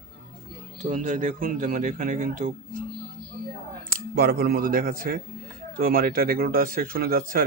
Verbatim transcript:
তো বন্ধুরা দেখুন যে আমার এখানে কিন্তু বারো ভোল্টের মতো দেখাচ্ছে। তো আমার এটা রেগুলেটর সেকশনে যাচ্ছে আর